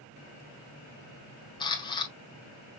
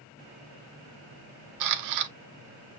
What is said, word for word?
(no speech)